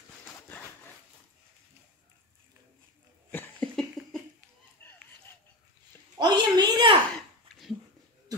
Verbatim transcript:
Oye, mira.